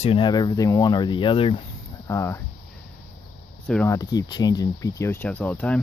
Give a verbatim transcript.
soon have everything one or the other, uh, so we don't have to keep changing P T O shafts all the time.